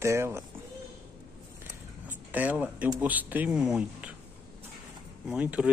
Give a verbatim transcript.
tela. A tela eu gostei muito. Muito